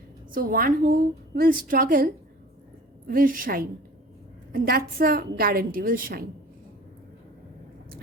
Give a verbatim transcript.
So one who will struggle will shine, and that's a guarantee, will shine.